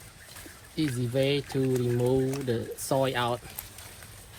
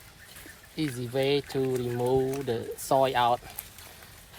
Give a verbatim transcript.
easy way to remove the soil out